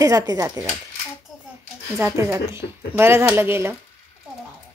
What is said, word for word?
जाते जाते जाते जाते जाते बरं झालं गेलं.